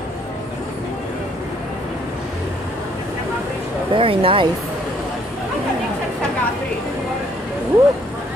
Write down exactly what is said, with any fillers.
Very nice. Woo.